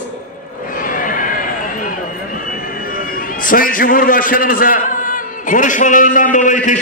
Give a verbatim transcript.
Sayın Cumhurbaşkanımıza konuşmalarından dolayı teşekkür ederim.